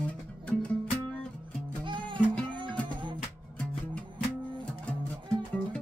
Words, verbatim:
(no speech)